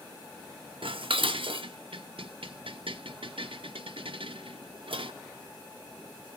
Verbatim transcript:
(no speech)